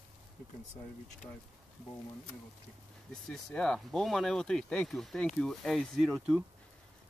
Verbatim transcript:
You can say which type, Bowman Evo three. This is, yeah, Bowman Evo three. Thank you, thank you A zero two.